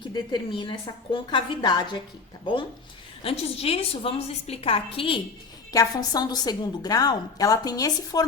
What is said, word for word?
que determina essa concavidade aqui, tá bom? Antes disso, vamos explicar aqui que a função do segundo grau, ela tem esse formato.